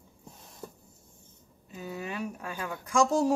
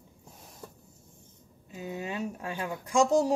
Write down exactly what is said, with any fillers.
And I have a couple more.